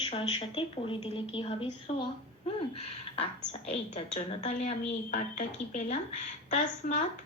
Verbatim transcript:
সর সাথে পড়ে দিলে কি হবে? সো। হুম আচ্ছা, এইটার জন্য তাহলে আমি এই পার্টটা কি পেলাম? তাসমাত